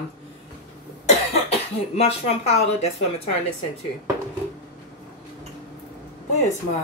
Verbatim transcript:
mushroom powder. That's what I'm going to turn this into. Where's my